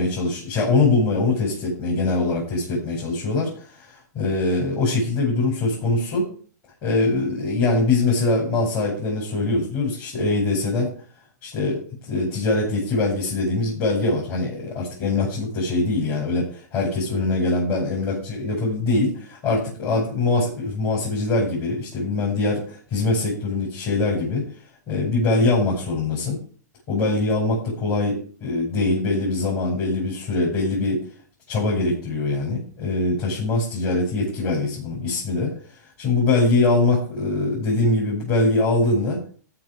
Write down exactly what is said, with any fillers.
çalış, yani onu bulmaya, onu tespit etmeye, genel olarak tespit etmeye çalışıyorlar. Ee, o şekilde bir durum söz konusu. Ee, yani biz mesela mal sahiplerine söylüyoruz. Diyoruz ki işte E Y D S'den işte ticaret yetki belgesi dediğimiz belge var. Hani artık emlakçılık da şey değil yani öyle herkes önüne gelen ben emlakçı yapabilir değil. Artık muhasebeciler gibi işte bilmem diğer hizmet sektöründeki şeyler gibi bir belge almak zorundasın. O belgeyi almak da kolay değil. Belli bir zaman, belli bir süre, belli bir çaba gerektiriyor yani. Taşınmaz ticareti yetki belgesi bunun ismi de. Şimdi bu belgeyi almak dediğim gibi bu belgeyi aldığında